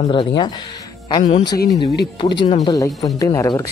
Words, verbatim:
வந்துடாதீங்க. And once again இந்த video பிடிச்சிருந்தா மட்டும் லைக் பண்ணிட்டு நிறைய பேருக்கு